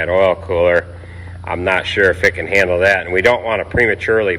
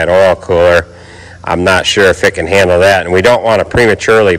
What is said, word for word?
Oil cooler. I'm not sure if it can handle that, and we don't want to prematurely